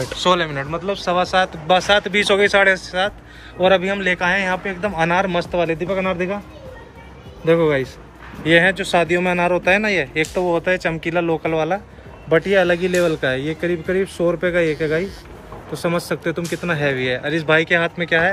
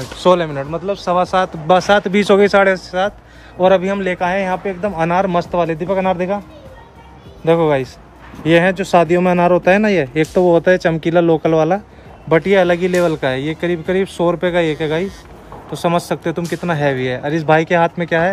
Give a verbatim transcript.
सोलह मिनट मतलब सवा सात सात बीस हो गई, साढ़े सात। और अभी हम लेकर आए यहाँ पे एकदम अनार मस्त वाले। दीपक अनार देखा, देखो गाइस ये है जो शादियों में अनार होता है ना, ये एक तो वो होता है चमकीला लोकल वाला, बट ये अलग ही लेवल का है। ये करीब करीब सौ रुपये का एक है गाइस, तो समझ सकते हो तुम कितना हैवी है। और इस भाई के हाथ में क्या है,